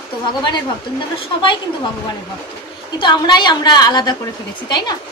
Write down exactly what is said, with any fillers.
তো ভগবানের ভক্ত, কিন্তু আমরা সবাই কিন্তু ভগবানের ভক্ত, কিন্তু আমরাই আমরা আলাদা করে ফেলেছি, তাই না?